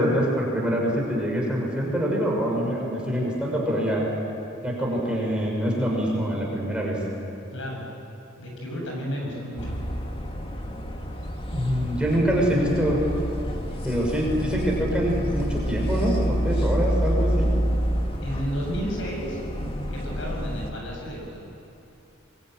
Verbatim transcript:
Gracias por primera vez que te llegue esa emoción, pero digo, a mí me, me sigue gustando, pero ya, ya como que no es lo mismo a la primera vez. Claro, de Kirur también me gusta mucho. Yo nunca los he visto, pero sí, dicen que tocan mucho tiempo, ¿no? Como tres horas, algo así. En dos mil seis, que tocaron en el Palacio de